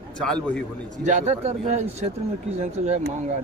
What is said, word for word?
चाल वही होनी चाहिए। ज्यादातर जो है इस क्षेत्र में किस ढंग से जो है मांग आ